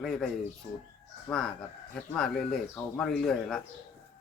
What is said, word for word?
เลยได้สูตรมากับเฮ็ดมาเรื่อยๆเขามาเรื่อยๆละ